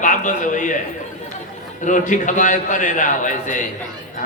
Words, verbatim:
बाबा से वही है रोटी खवाए परे रहा वैसे।